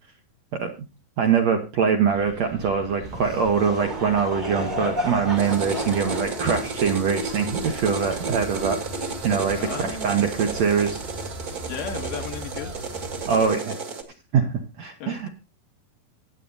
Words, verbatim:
Uh, I never played Mario Kart until I was like quite old, or like when I was young, so my main racing game was like Crash Team Racing, if you've ever heard of that. You know, like the Crash Bandicoot series. Yeah, was that one any good? Oh yeah.